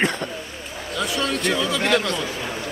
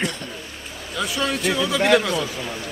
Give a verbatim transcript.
Ya şu an için orada bilemez.